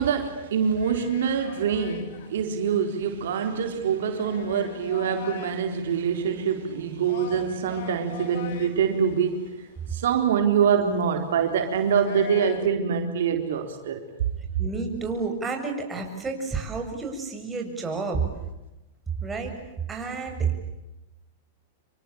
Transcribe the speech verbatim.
The emotional drain is used. You can't just focus on work. You have to manage relationship, egos, and sometimes even pretend to be someone you are not. By the end of the day, I feel mentally exhausted. Me too, and it affects how you see a job, right? And